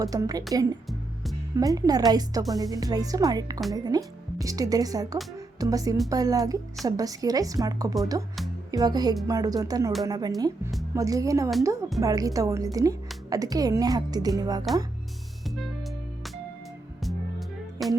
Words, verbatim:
ಕೊತ್ತಂಬರಿ, ಎಣ್ಣೆ, ಆಮೇಲೆ ನಾನು ರೈಸ್ ತೊಗೊಂಡಿದ್ದೀನಿ, ರೈಸು ಮಾಡಿಟ್ಕೊಂಡಿದ್ದೀನಿ. ಇಷ್ಟಿದ್ದರೆ ಸಾಕು. ತುಂಬ ಸಿಂಪಲ್ಲಾಗಿ ಸಬ್ಬಸಿಗೆ ರೈಸ್ ಮಾಡ್ಕೋಬೋದು. ಇವಾಗ ಹೇಗೆ ಮಾಡೋದು ಅಂತ ನೋಡೋಣ ಬನ್ನಿ. ಮೊದಲಿಗೆ ನಾವೊಂದು ಬಾಳ್ಗೆ ತೊಗೊಂಡಿದ್ದೀನಿ, ಅದಕ್ಕೆ ಎಣ್ಣೆ ಹಾಕ್ತಿದ್ದೀನಿ. ಇವಾಗ